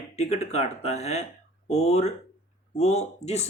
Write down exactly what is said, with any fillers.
ticket काटता है और वो जिस